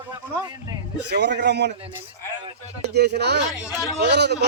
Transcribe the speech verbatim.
చివరికి రమ్మని చేసిన